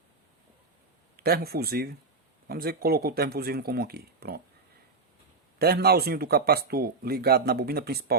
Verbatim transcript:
termofusível. Vamos dizer que colocou o termofusível no comum aqui. Pronto. Terminalzinho do capacitor ligado na bobina principal